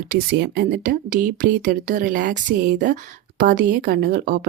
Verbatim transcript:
Practice ചെയ്യാം. എന്നിട്ട് deep breath എടുത്ത് റിലാക്സ് ചെയ്ത് പതിയെ കണ്ണുകൾ ഓപ്പൺ